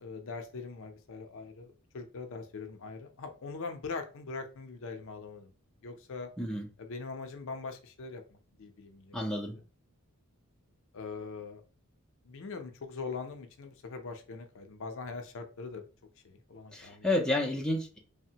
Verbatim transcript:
Eee, derslerim var vesaire ayrı. Çocuklara ders veriyorum ayrı. Ha, onu ben bıraktım, bıraktığım gibi de elime alamadım. Yoksa, Hı hı. ya, benim amacım bambaşka şeyler yapmak dil bilimiyle Anladım. birlikte. Eee, bilmiyorum, çok zorlandığım için de bu sefer başka yöne kaydım. Bazen hayat şartları da çok şey, olanak Evet, vermiyor. yani ilginç